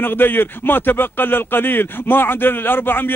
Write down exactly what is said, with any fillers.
نغدير ما تبقى الا القليل، ما عندنا الأربعمية